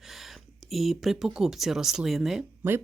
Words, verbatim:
І при покупці рослини ми